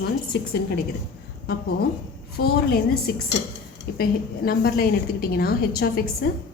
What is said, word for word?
One சிக்ஸ்ன்னு கிடைக்குது. அப்போது ஃபோர்லேருந்து six இப்போ நம்பர் லைன் எடுத்துக்கிட்டிங்கன்னா ஹெச் ஆஃப் எக்ஸு